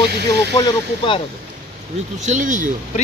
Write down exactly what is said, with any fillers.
Білого кольору попереду. Відключили відео?